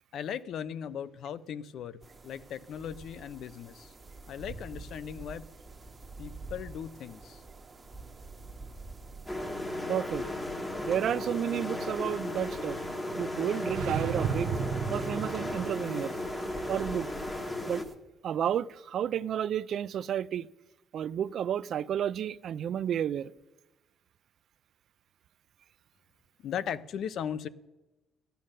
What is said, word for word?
I like learning about how things work, like technology and business. I like understanding why people do things. Perfect. There are so many books about that stuff. You could read biographies or famous entrepreneurs or books but about how technology changed society or book about psychology and human behavior. That actually sounds